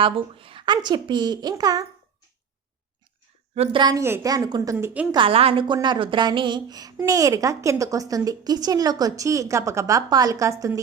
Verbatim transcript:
రావు అని చెప్పి ఇంకా రుద్రాణి అయితే అనుకుంటుంది. ఇంకా అలా అనుకున్న రుద్రాణి నేరుగా కిందకు వస్తుంది. కిచెన్లోకి వచ్చి గబగబా పాలు కాస్తుంది.